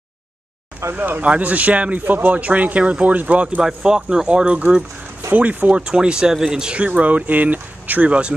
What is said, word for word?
I know. All right, this is Chamonix football training camera report is brought to you by Faulkner Auto Group, forty-four twenty-seven in Street Road in Trevose.